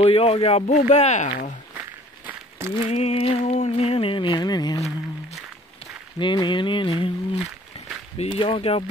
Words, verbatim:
Och jagar bobär. Vi jagar